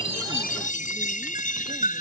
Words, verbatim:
(no speech)